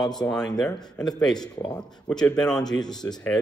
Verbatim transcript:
lying there, and the face cloth, which had been on Jesus' head,